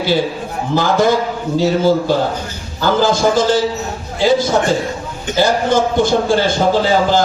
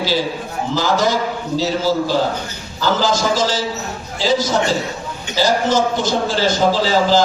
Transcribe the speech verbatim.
মাদক নির্মূল করা। আমরা সকলে এর সাথে একমত পোষণ করে সকলে আমরা